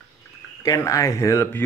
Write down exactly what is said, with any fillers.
Can I help you?